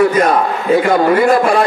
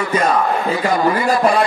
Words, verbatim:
एका मुलीला